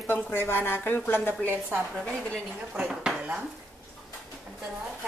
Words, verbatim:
விருப்பம் குறைவான ஆட்கள் குழந்தை பிள்ளைகள் சாப்பிட்றத இதில் நீங்கள் குறைத்து கொள்ளலாம். அடுத்ததாக